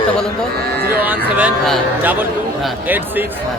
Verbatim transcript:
বলুন তো zero one seven double two eight six